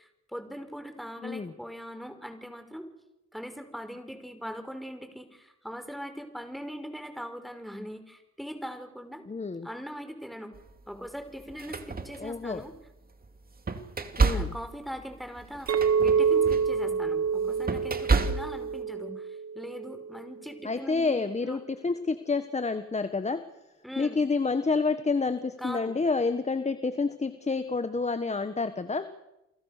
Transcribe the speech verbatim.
పొద్దున పూట హ్మ్. తాగలేకపోయాను అంటే మాత్రం కనీసం పదింటికి, పదకొండింటికి అవసరమైతే పన్నెండింటికైనా తాగుతాను గానీ, టీ తాగకుండా హ్మ్. అన్నం అయితే తినను. ఒక్కోసారి టిఫినన్నా స్కిప్ ఓహో! చేసేస్తాను. ఆ హ్మ్. కాఫీ తాగిన తర్వాత ఈ టిఫిన్ స్కిప్ చేసేస్తాను. ఒక్కోసారి నాకెందుకో తినాలనిపించదు. లేదు మంచి టిఫిన్ అయితే మీరు ఇంట్లో టిఫిన్ స్కిప్ చేస్తానంటున్నారు కదా! హ్మ్. మీకిది మంచి అలవాటు కింద కాదు. అనిపిస్తుందండి? ఆహ్, ఎందుకంటే టిఫిన్ స్కిప్ చేయకూడదు అని అంటారు కదా!